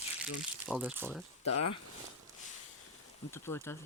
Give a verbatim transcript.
Pronto. Paldies, paldies. Tā. Un tad to tas